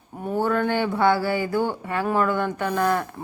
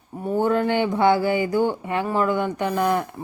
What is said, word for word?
ಮೂರನೇ ಭಾಗ ಇದು ಹೆಂಗೆ ಮಾಡೋದಂತ ನಾ